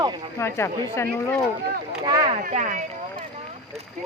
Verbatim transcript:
มาจากพิษณุโลกจ้าจ้า